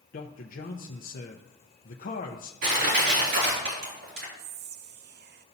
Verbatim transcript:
Doctor Johnson said, "The cards."